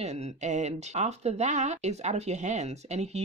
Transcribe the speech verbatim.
and after that, it's out of your hands. And if you